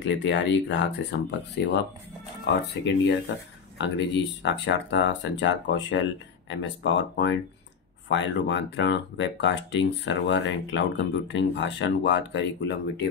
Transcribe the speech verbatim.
के लिए तैयारी, ग्राहक से संपर्क सेवा और सेकेंड ईयर का अंग्रेजी साक्षरता, संचार कौशल, M S power point, file रूपांतरण, webcasting, server and cloud computing, भाषा अनुवाद, करिकुलम विटे